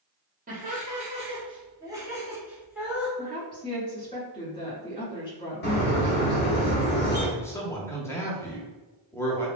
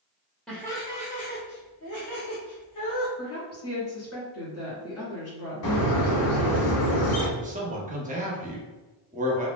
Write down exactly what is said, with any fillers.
Perhaps he had suspected that the others brought orders themselves. If someone comes after you, or if I